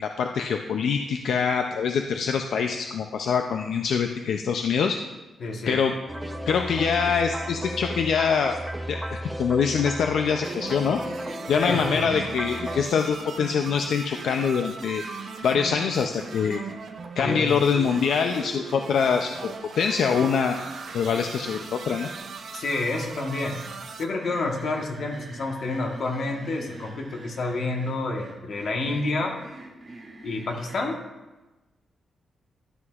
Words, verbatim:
la parte geopolítica a través de terceros países, como pasaba con la Unión Soviética y Estados Unidos. Sí, sí. Pero creo que ya este choque ya, ya, como dicen, esta arroz ya se creció, ¿no? Ya no hay manera de que, de que estas dos potencias no estén chocando durante varios años hasta que cambie el orden mundial y surja otra superpotencia o una prevalezca sobre otra, ¿no? Sí, eso también. Yo creo que uno de los claros ejemplos que estamos teniendo actualmente es el conflicto que está habiendo entre la India y Pakistán.